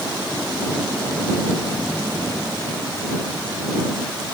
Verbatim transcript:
(no speech)